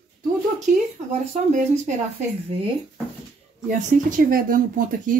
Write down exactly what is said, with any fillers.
Tudo aqui, agora é só mesmo esperar ferver. E assim que tiver dando ponto aqui,